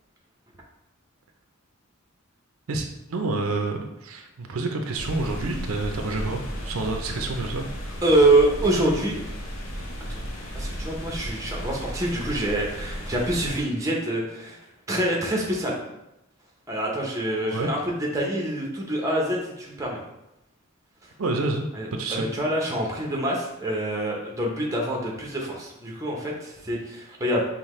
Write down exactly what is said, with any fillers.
Et sinon, euh, je me posais comme question aujourd'hui, t'as t'as mangé quoi? Sans indiscrétion, bien sûr. Euh, aujourd'hui, parce que tu vois, moi je suis, je suis un grand sportif, du coup j'ai j'ai un peu suivi une diète euh, très, très spéciale. Alors attends, je, je vais Ouais. un peu te détailler de- tout de A à Z si tu me permets. Ouais, vas-y, vas-y, pas de soucis. Euh, tu vois, là je suis en prise de masse euh, dans le but d'avoir de plus de force. Du coup, en fait, c'est. Regarde.